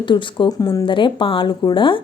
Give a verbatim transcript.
తుడుచుకోక ముందరే పాలు కూడా